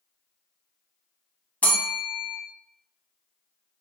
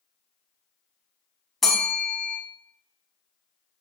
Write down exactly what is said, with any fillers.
(no speech)